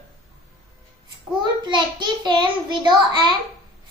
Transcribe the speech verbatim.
School, Pretty, Ten, Widow and